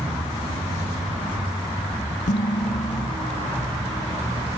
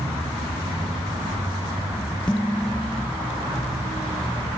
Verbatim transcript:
(no speech)